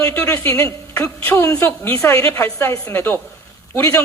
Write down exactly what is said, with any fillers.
뚫을 수 있는 극초음속 미사일을 발사했음에도 우리 정